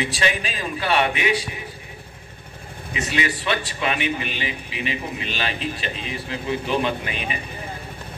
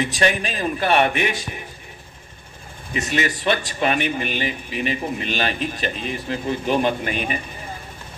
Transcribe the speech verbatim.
इच्छा ही नहीं, उनका आदेश है। इसलिए स्वच्छ पानी मिलने पीने को मिलना ही चाहिए, इसमें कोई दो मत नहीं है।